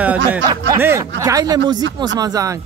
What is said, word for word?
Nee, geile Musik, muss man sagen.